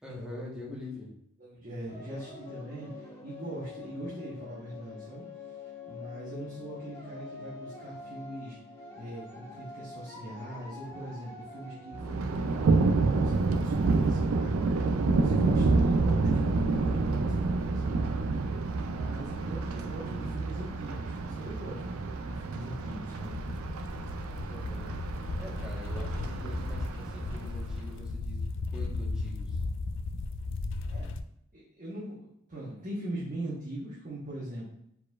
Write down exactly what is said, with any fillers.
Aham, Diego Livre. É, já assisti também e gosto, e gostei, pra falar a verdade, sabe? Mas eu não sou aquele cara que vai buscar filmes é, com críticas sociais, ou, por exemplo, filmes que É, cara, eu acho que filmes mais assim, filmes antigos, você diz tipo, quanto antigos? É, eu não. Pronto, tem filmes bem antigos, como por exemplo.